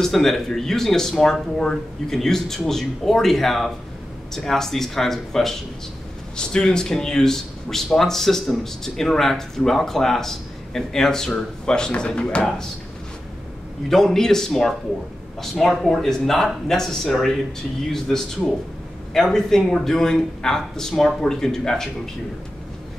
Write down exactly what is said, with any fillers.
system that if you're using a smartboard, you can use the tools you already have to ask these kinds of questions. Students can use response systems to interact throughout class and answer questions that you ask. You don't need a smartboard. A smartboard is not necessary to use this tool. Everything we're doing at the smartboard you can do at your computer.